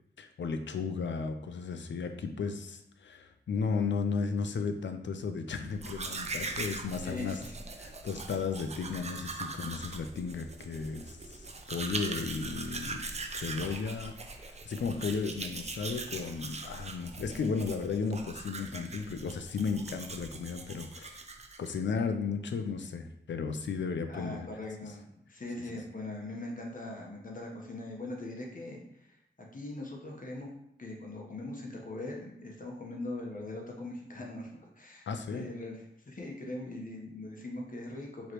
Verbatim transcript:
o lechuga o cosas así. Aquí pues no, no, no, no se ve tanto eso de echarle crema a un taco, es más algunas tostadas de tinga, no sé si conoces la tinga, que es pollo y cebolla, así como pollo desmenuzado con... ay, es que bueno, la verdad yo no cocino tanto, o sea, sí me encanta la comida, pero cocinar mucho, no sé, pero sí debería Ah, aprender. Sí, correcto. sí, Sí, sí, sí, sí. bueno, a mí me encanta, me encanta la cocina y bueno, te diré que aquí nosotros creemos que cuando comemos en Taco Bell estamos comiendo el verdadero taco mexicano. Ah, sí. En real- sí, creemos y nos decimos que es rico,